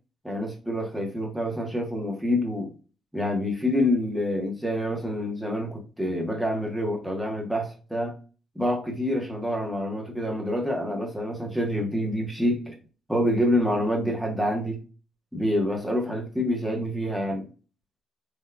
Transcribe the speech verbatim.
يعني الناس بتقول لك خايفين وبتاع، بس أنا شايفه مفيد و يعني بيفيد الإنسان. يعني مثلا زمان كنت باجي أعمل ريبورت أو أعمل بحث بتاع، بقعد كتير عشان أدور على المعلومات وكده. أما دلوقتي لأ، أنا بسأل مثلا شات جي بي تي، ديب سيك، هو بيجيب لي المعلومات دي لحد عندي. بي- بسأله في حاجات كتير بيساعدني فيها يعني.